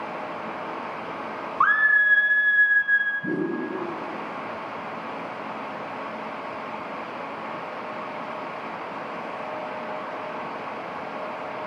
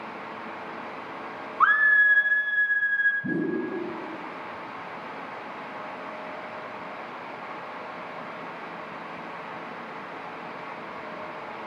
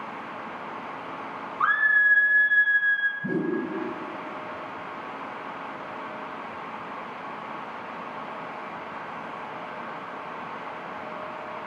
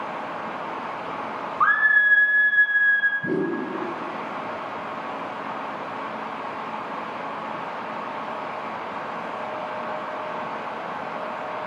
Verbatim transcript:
(no speech)